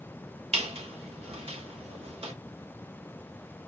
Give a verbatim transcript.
(no speech)